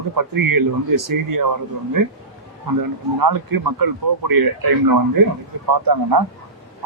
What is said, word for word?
பத்திரிகைகள் வந்து செய்தியாக வர்றது வந்து அந்த நாளுக்கு மக்கள் போகக்கூடிய டைமில் வந்து பார்த்தாங்கன்னா